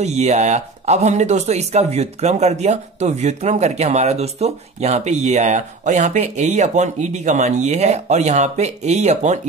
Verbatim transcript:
तो ये आया। अब हमने दोस्तों इसका व्युत्क्रम कर दिया, तो व्युत्क्रम करके हमारा दोस्तों यहाँ पे ये आया, और यहाँ पे ए अपॉन ई डी का मान ये है, और यहाँ पे ए अपॉन